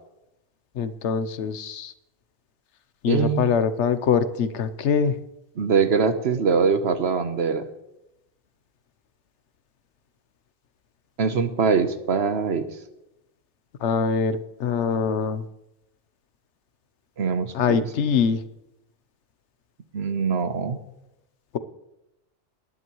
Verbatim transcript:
Entonces, y esa Mm, palabra tan cortica que De gratis le va a dibujar la bandera. Es un país, país. a ver, ah, Digamos que es. Haití. No.